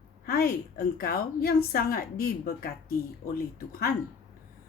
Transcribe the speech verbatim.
Hai, engkau yang sangat diberkati oleh Tuhan.